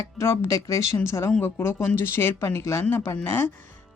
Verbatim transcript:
Backdrop decorations எல்லாம் உங்கள் கூட கொஞ்சம் ஷேர் பண்ணிக்கலான்னு நான் பண்ணேன்.